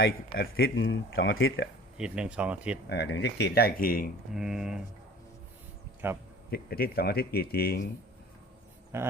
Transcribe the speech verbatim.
ไออาทิตย์สองอาทิตย์อ่ะอาทิตย์หนึ่งสองอาทิตย์เออถึงจะกรีดได้ทีอืมครับอาทิตย์สองอาทิตย์กรีดที